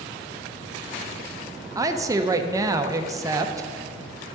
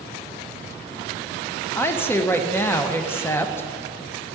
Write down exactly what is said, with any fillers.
I'd say right now, except